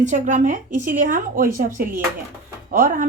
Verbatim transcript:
तीन सौ ग्राम है, इसीलिए हम वो हिसाब से लिए हैं। और हम